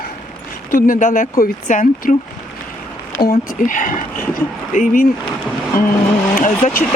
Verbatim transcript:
тут недалеко від центру. От, і він м- зачитав.